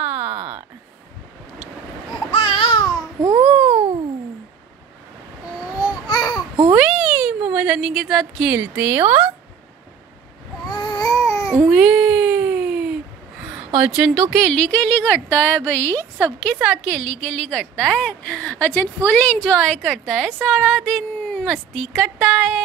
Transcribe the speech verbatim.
ओह, ओए, मम्मा जानी के साथ खेलते हो? ओए, अर्चन तो खेली खेली करता है भाई, सबके साथ खेली खेली करता है। अर्चन फुल एंजॉय करता है, सारा दिन मस्ती करता है।